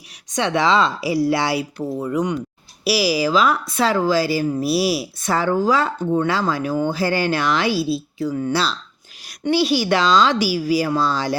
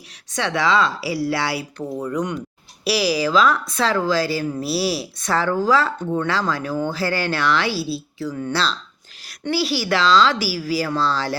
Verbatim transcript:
സദാ എല്ലായ്പ്പോഴും. ഏവ സർവരമ്യേ സർവഗുണമനോഹരനായിരിക്കുന്ന നിഹിതാ ദിവ്യമാല